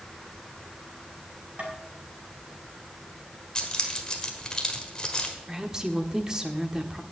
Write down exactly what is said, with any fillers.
Perhaps you will think, sir, that